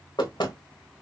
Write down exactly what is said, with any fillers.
(no speech)